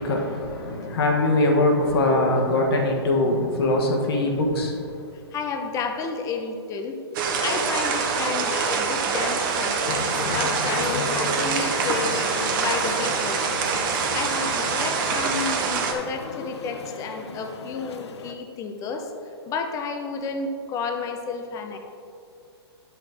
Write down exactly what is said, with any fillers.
Have you ever uh, gotten into philosophy books? I have dabbled a little. I find it can be a bit dense sometimes, especially if the theme is pushed by the author. I have read some introductory texts and a few key thinkers, but I wouldn't call myself an